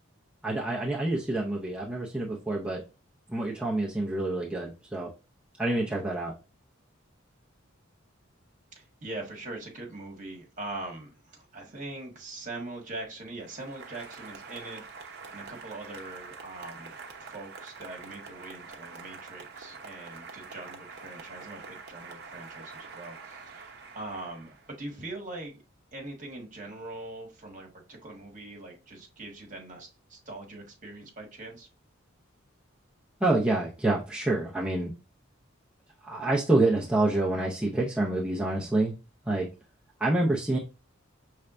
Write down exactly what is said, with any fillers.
I I I need I need to see that movie. I've never seen it before, but from what you're telling me, it seems really, really good. So I didn't even check that out. Yeah, for sure. It's a good movie. Um, I think Samuel Jackson. Yeah, Samuel Jackson is in it, and a couple other um, folks that made their way into the Matrix and the John Wick franchise. I'm a big John Wick franchise as well. Um, but do you feel like anything in general from like a particular movie like just gives you that nostalgia experience by chance? Oh yeah, yeah, for sure. I mean, I still get nostalgia when I see Pixar movies, honestly. Like, I remember seeing